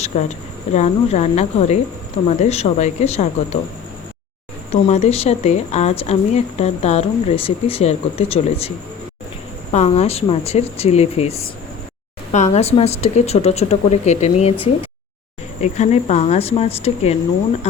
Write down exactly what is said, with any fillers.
নমস্কার, রানু রান্নাঘরে তোমাদের সবাইকে স্বাগত। তোমাদের সাথে আজ আমি একটা দারুণ রেসিপি শেয়ার করতে চলেছি, পাঙাশ মাছের চিলি ফিশ। পাঙাশ মাছটিকে ছোট ছোট করে কেটে নিয়েছি। এখানে পাঙাশ মাছটিকে নুন